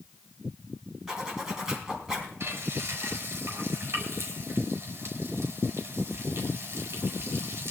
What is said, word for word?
(no speech)